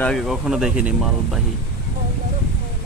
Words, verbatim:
আগে কখনো দেখিনি মালবাহী